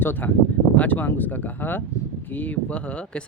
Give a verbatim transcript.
चौथा पाँचवा अंग उसका कहा कि वह कैसा